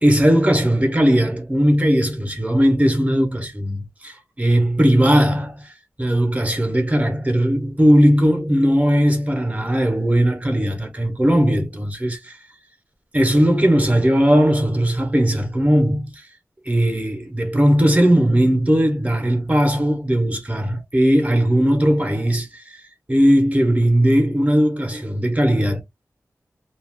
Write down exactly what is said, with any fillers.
esa educación de calidad única y exclusivamente es una educación eh, privada. La educación de carácter público no es para nada de buena calidad acá en Colombia. Entonces, eso es lo que nos ha llevado a nosotros a pensar como eh, de pronto es el momento de dar el paso, de buscar eh, algún otro país eh, que brinde una educación de calidad